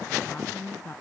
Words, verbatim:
Haka ne ka.